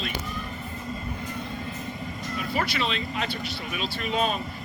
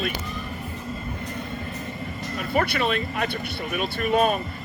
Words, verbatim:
Unfortunately, I took just a little too long.